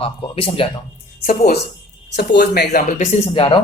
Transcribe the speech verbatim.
आपको अभी समझाता हूँ। सपोज सपोज मैं एग्जाम्पल बेसिस समझा रहा हूँ।